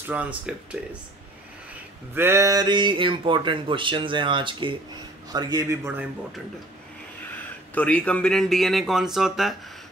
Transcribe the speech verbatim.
Transcript is. Very important questions हैं आज के, और ये भी बड़ा इंपॉर्टेंट है। तो रिकम्बिनेंट डीएनए कौन सा होता है?